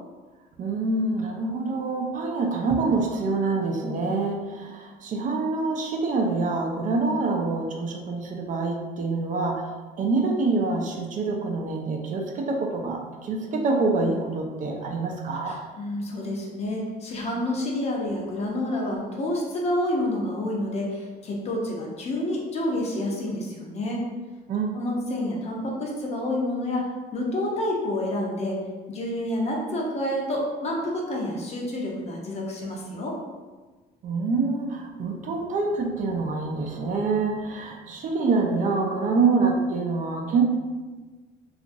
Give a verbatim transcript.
うーん、なるほど。パンや卵も必要なんですね。市販のシリアルやグラノーラを朝食にする場合っていうのは、エネルギーや集中力の面で気をつけたことが、気をつけた方がいいことってありますか？うん、そうですね。市販のシリアルやグラノーラは糖質が多いものが多いので、血糖値が急に上下しやすいんですよね。うん。食物繊維やタンパク質が多いものや無糖タイプを選んで、牛乳やナッツを加えると満腹感や集中力が持続しますよ。うーん、無糖タイプっていうのがいいんですね。シリアルやグラノーラっていうのは健